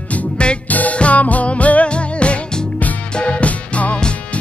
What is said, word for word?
make you come home early.